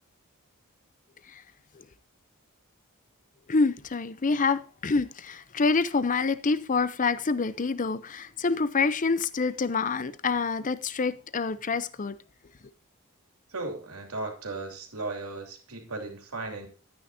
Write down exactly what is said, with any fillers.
Sorry, we have traded formality for flexibility, though some professions still demand uh, that strict uh, dress code. True, uh, doctors, lawyers, people in finance.